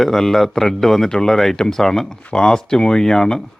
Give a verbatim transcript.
നല്ല ത്രെഡ് വന്നിട്ടുള്ള ഒരു ഐറ്റംസാണ്, ഫാസ്റ്റ് മൂവിങ് ആണ്,